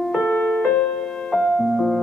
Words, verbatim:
(no speech)